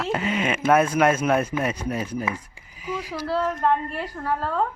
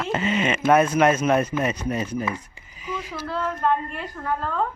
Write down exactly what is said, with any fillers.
Nice nice nice nice nice nice খুব সুন্দর গান গেয়ে শোনালো।